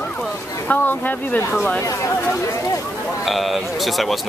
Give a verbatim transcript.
How long have you been pro-life? Um, since I was